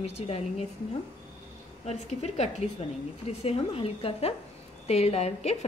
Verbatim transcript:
मिर्ची डालेंगे इसमें हम, और इसकी फिर कटलेट्स बनेंगे। फिर इसे हम हल्का सा तेल डाल के